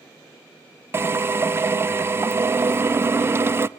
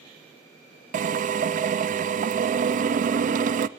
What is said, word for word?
(no speech)